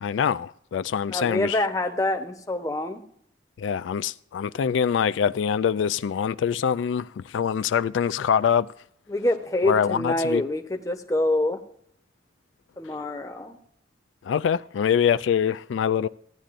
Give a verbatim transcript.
I know. That's why I'm Uh, we saying we should, haven't had that in so long. yeah, I'm s- I'm thinking like at the end of this month or something, and once everything's caught up We get where paid I want it to tonight. be. We could just go tomorrow. Okay, maybe after my little